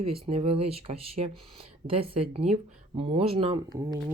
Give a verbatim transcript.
Невеличка, ще десять днів можна мені